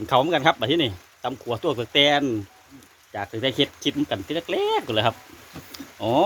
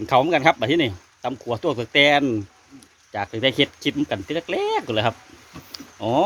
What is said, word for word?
เขาเหมือนกันครับแบบที่นี่ตำขัวตัวกระเตนจากที่ได้คิดคิดกันที่แรกๆกันเลยครับอ๋อ